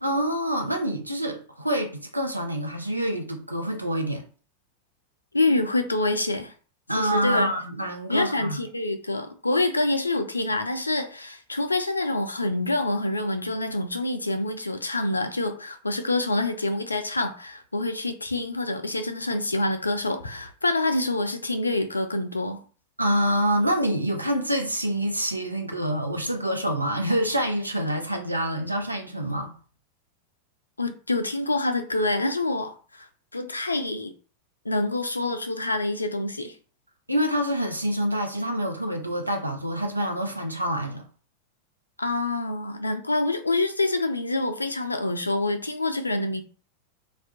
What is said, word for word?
哦，那你就是会比更喜欢哪个？还是粤语的歌会多一点？粤语会多一些。其实这个啊，难比较喜欢怪。听粤语歌，国语歌也是有听啊，但是除非是那种很热门、很热门，就那种综艺节目一直有唱的，就《我是歌手》那些节目一直在唱，我会去听，或者有一些真的是很喜欢的歌手，不然的话，其实我是听粤语歌更多。啊，那你有看最新一期那个《我是歌手》吗？因为单依纯来参加了，你知道单依纯吗？我有听过他的歌诶，但是我不太能够说得出他的一些东西。因为他是很新生代，其实他没有特别多的代表作，他基本上都是翻唱来着。啊，难怪，我就我就对这个名字我非常的耳熟，我有听过这个人的名。